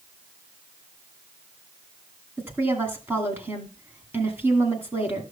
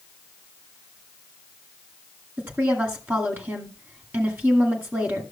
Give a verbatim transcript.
The three of us followed him, and a few moments later